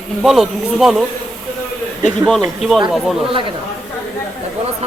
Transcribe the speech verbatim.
বলো, তুমি কিছু বলো, দেখি বলো, কি বলবো বলো।